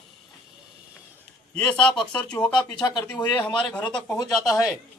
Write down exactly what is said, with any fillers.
ये सांप अक्सर चूहों का पीछा करते हुए हमारे घरों तक पहुंच जाता है।